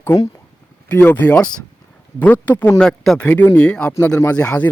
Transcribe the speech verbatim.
প্রিয় ভিউয়ার্স, গুরুত্বপূর্ণ একটা ভিডিও নিয়ে আপনাদের মাঝে হাজির